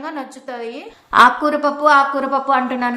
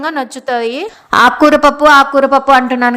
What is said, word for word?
నచ్చుతాయి. ఆకుకూర పప్పు ఆకుకూర పప్పు అంటున్నాను